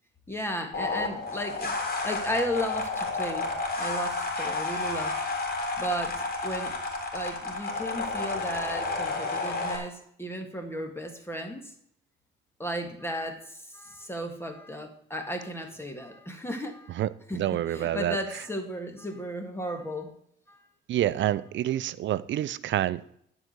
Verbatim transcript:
Yeah, and, and like like I love to pay. I love to pay. I really love. But when like you can feel that competitiveness even from your best friends, like that's so fucked up. I, I cannot say that. Don't worry about But that. that's super super horrible. Yeah, and it is, well, it is kind.